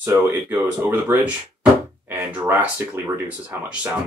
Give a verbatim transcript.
So it goes over the bridge and drastically reduces how much sound